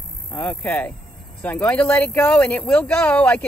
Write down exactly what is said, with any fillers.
Okay, so I'm going to let it go, and it will go. I can